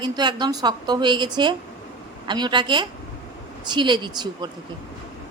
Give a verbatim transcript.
কিন্তু একদম শক্ত হয়ে গেছে, আমি ওটাকে ছিলে দিচ্ছি উপর থেকে।